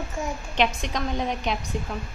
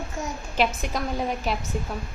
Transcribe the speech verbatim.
capsicum ಎಲ್ಲದ capsicum